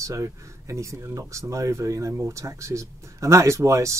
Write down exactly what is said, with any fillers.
So anything that knocks them over, you know, more taxes. And that is why it's